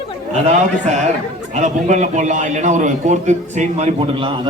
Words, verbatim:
அதாவது சார் அதை பொங்கல்ல போடலாம், இல்லைன்னா ஒரு கோர்த்து செயின் மாதிரி போட்டுக்கலாம்.